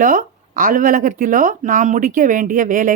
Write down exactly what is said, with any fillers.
அலுவலகத்திலோ நாம் முடிக்க வேண்டிய வேலை